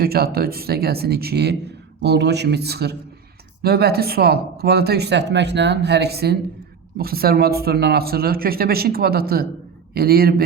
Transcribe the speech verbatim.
kök altı üç üstə gəlsin iki olduğu kimi çıxır. Növbəti sual. Kvadrata yüksəltməklə hər ikisini müxtəsər olma düsturundan açırıq. Kökdə beşin kvadratı eləyir